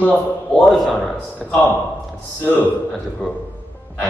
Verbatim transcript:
full of all genres to come, to serve and to grow.